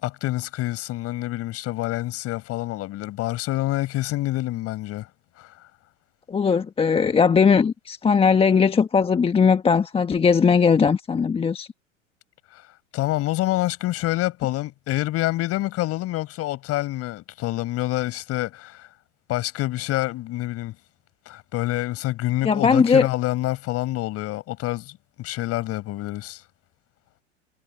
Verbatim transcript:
Akdeniz kıyısından ne bileyim işte Valencia falan olabilir. Barcelona'ya kesin gidelim bence. Olur. Ee, ya benim İspanya'yla ilgili çok fazla bilgim yok. Ben sadece gezmeye geleceğim seninle biliyorsun. Tamam o zaman aşkım şöyle yapalım. Airbnb'de mi kalalım yoksa otel mi tutalım ya da işte başka bir şey ne bileyim böyle mesela günlük Ya oda bence kiralayanlar falan da oluyor. O tarz bir şeyler de yapabiliriz.